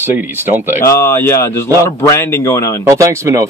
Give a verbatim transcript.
Mercedes, don't they? Uh, yeah, there's a lot well, of branding going on. Well, thanks, Minot.